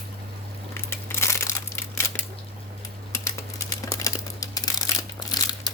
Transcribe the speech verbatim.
(no speech)